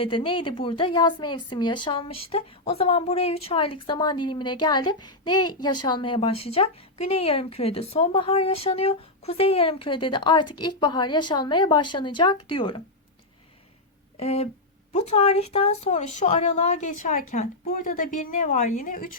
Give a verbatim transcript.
de neydi burada? Yaz mevsimi yaşanmıştı. O zaman buraya üç aylık zaman dilimine geldim. Ne yaşanmaya başlayacak? Güney yarımkürede sonbahar yaşanıyor. Kuzey yarımkürede de artık ilkbahar yaşanmaya başlanacak diyorum. Ee, bu tarihten sonra şu aralığa geçerken burada da bir ne var yine? üç